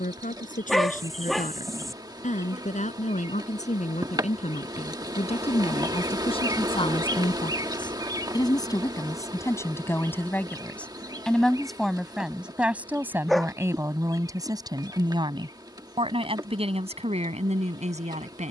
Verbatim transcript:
report the situation to her daughter. And, without knowing or conceiving what their income might be, rejected Mary as deficient in size and importance. It is Mister Wickham's intention to go into the regulars, and among his former friends there are still some who are able and willing to assist him in the army. Fortnight at the beginning of his career in the new Asiatic Bank.